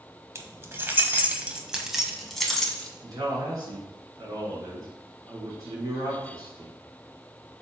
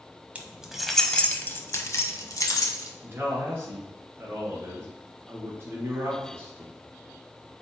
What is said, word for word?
In Tallahassee, at all, it is. I went to the neurologist.